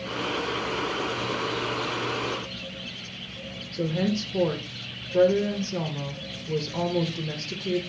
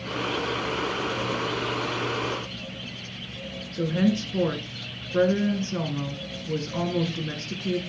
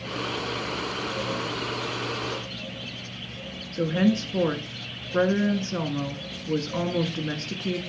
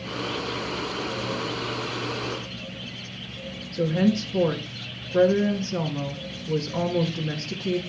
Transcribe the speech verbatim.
So henceforth, Brother Anselmo was almost domesticated